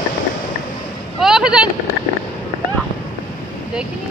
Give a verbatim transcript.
ओ fission देखी नहीं